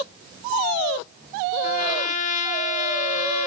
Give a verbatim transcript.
(no speech)